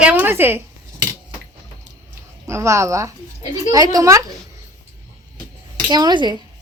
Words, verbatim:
কেমন হয়েছে বাবা? এই তোমার কেমন হয়েছে?